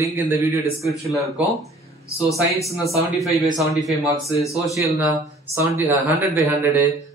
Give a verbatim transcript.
link in the video description la irukum. So science na seventy-five by seventy-five marks, social na seventy one hundred by one hundred,